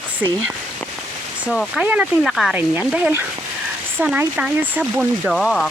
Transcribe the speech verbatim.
See? So, kaya nating lakarin yan dahil sanay tayo sa bundok.